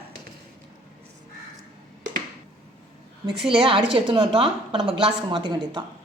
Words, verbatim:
மிக்சியிலே அடித்து எடுத்துன்னு வந்துட்டோம். இப்போ நம்ம கிளாஸுக்கு மாற்றிக்க வேண்டியது தான்.